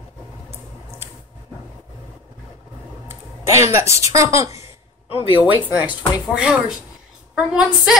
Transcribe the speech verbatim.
Damn, that's strong. I'm gonna be awake for the next twenty-four hours from one sip.